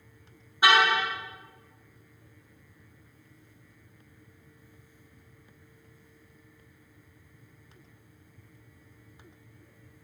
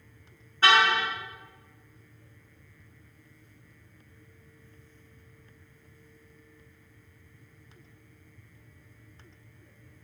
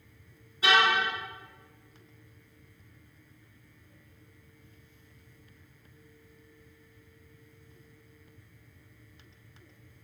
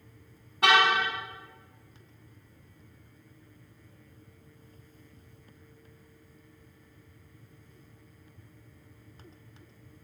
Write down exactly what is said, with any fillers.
(no speech)